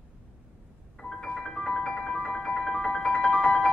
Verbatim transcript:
(no speech)